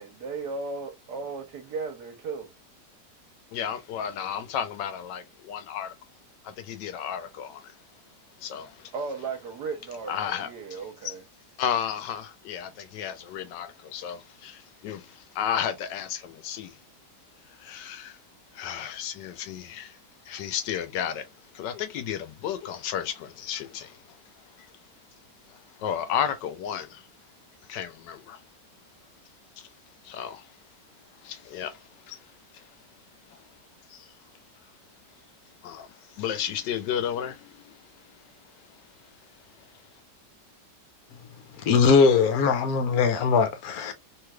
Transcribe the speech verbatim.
They all all together too. Yeah, well, no, I'm talking about a, like one article. I think he did an article on it. So. Oh, like a written article. Uh, yeah. Okay. Uh huh. Yeah, I think he has a written article. So, you, I had to ask him and see, uh, see if he, if he still got it, because I think he did a book on First Corinthians fifteen, or Article One. I can't remember. So, yeah. Um, Bless, you still good over there? Yeah, I'm not, I'm not, I'm not